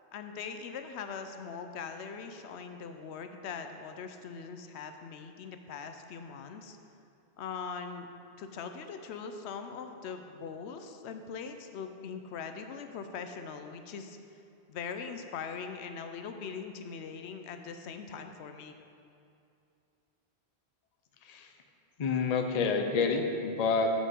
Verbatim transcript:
And they even have a small gallery showing the work that other students have made in the past few months. And to tell you the truth, some of the bowls and plates look incredibly professional, which is very inspiring and a little bit intimidating at the same time for me. Mm, okay, I get it, but